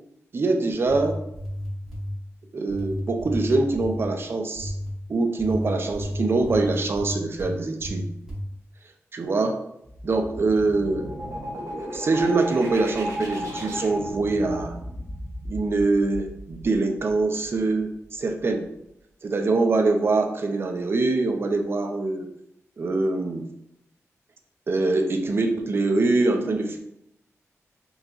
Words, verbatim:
Il y a déjà euh, beaucoup de jeunes qui n'ont pas la chance, ou qui n'ont pas la chance, ou qui n'ont pas eu la chance de faire des études. Tu vois? Donc, euh, ces jeunes-là qui n'ont pas eu la chance de faire des études sont voués à une délinquance certaine. C'est-à-dire, on va les voir traîner dans les rues, on va les voir euh, euh, euh, écumer toutes les rues en train de